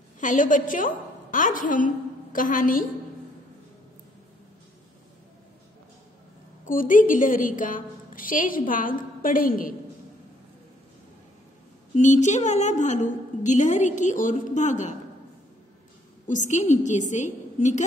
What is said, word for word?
Hello बच्चों, आज हम कहानी कूदी गिलहरी का शेष भाग पढ़ेंगे। नीचे वाला भालू गिलहरी की ओर भागा। उसके नीचे से निकल